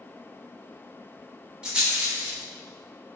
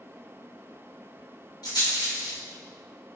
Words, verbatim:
(no speech)